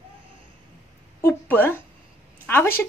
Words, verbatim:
ഉപ്പ്, ആവശ്യത്തിന്